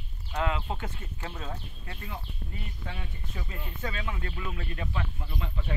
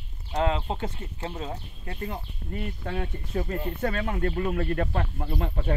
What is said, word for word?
uh, fokus sikit kamera. Kita tengok ni tangan Cik Syul punya. Cik Syul memang dia belum lagi dapat maklumat pasal